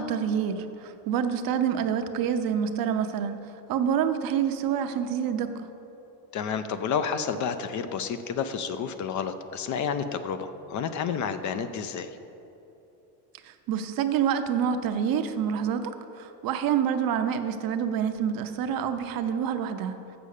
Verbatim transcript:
تغيير. وبرضه استخدم أدوات قياس زي المسطرة مثلا أو برامج تحليل الصور عشان تزيد الدقة. تمام. طب ولو حصل بقى تغيير بسيط كده في الظروف بالغلط أثناء يعني التجربة، هو أنا أتعامل مع البيانات دي إزاي؟ بص، سجل وقت ونوع التغيير في ملاحظاتك، وأحيانا برضه العلماء بيستبعدوا البيانات المتأثرة أو بيحللوها لوحدها.